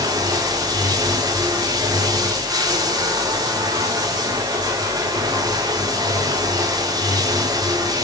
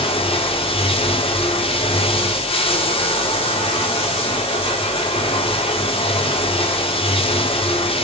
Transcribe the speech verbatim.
(no speech)